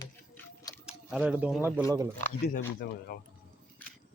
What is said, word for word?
আরে এটা দোন লাগবে লগে লগে কিতে সব বুঝতে পারে খাওয়া